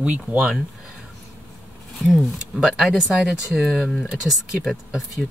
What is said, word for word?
week one, but I decided to um, to skip it a few